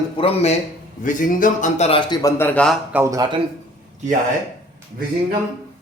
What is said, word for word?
तिरुवनंतपुरम में विजिंगम अंतर्राष्ट्रीय बंदरगाह का उद्घाटन किया है। विजिंगम